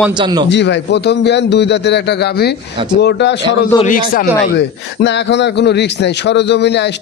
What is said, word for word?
পঞ্চান্ন। জি ভাই, প্রথম বিয়ান, দুই দাঁতের একটা গাভী। ওটা সরজমিনে আসতে হবে না, এখন আর কোনো রিস্ক নাই, সরজমিনে